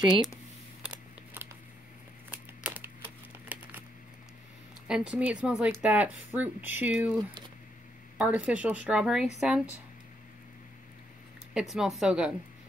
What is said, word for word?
shape. And to me it smells like that Fruit Chew artificial strawberry scent. It smells so good.